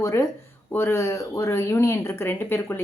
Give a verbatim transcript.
ஒரு ஒரு ஒரு யூனியன் இருக்குது ரெண்டு பேருக்குள்ளே.